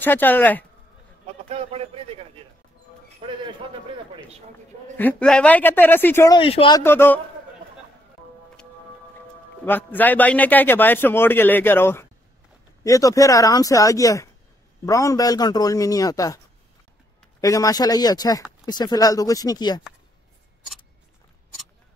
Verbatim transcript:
अच्छा चल रहा है। भाई कहते रस्सी छोड़ो, विश्वास तो दो। जाहिद भाई ने कहा कि बाहर से मोड़ के लेकर आओ। ये तो फिर आराम से आ गया। ब्राउन बेल कंट्रोल में नहीं आता, लेकिन माशाल्लाह ये अच्छा है। इससे फिलहाल तो कुछ नहीं किया।